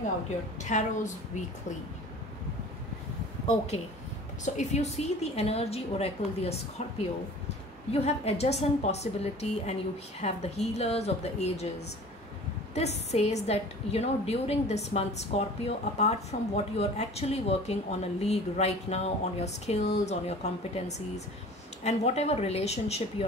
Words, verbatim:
out your tarots weekly. Okay, so if you see the energy oracle, the Scorpio, you have adjacent possibility and you have the healers of the ages. This says that, you know, during this month, Scorpio, apart from what you are actually working on a league right now, on your skills, on your competencies, and whatever relationship you are